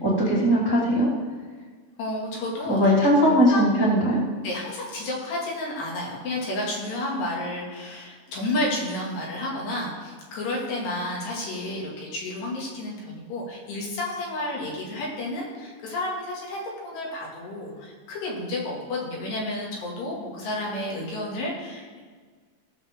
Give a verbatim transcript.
어떻게 생각하세요? 그거에 네 찬성하시는 항상 편인가요? 네 항상 지적하지는 않아요. 그냥 제가 중요한 말을 정말 중요한 말을 하거나 그럴 때만 사실 이렇게 주의를 환기시키는 편이고 일상생활 얘기를 할 때는 그 사람이 사실 핸드폰을 봐도 크게 문제가 없거든요. 왜냐하면은 저도 뭐 그 사람의 의견을